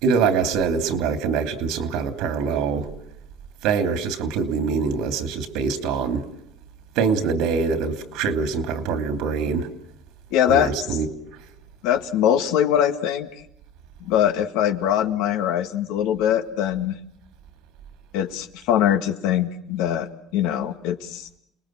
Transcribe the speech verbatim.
either, like I said, it's some kind of connection to some kind of parallel thing, or it's just completely meaningless. It's just based on things in the day that have triggered some kind of part of your brain. Yeah, that's that's mostly what I think. But if I broaden my horizons a little bit, then it's funner to think that, you know, it's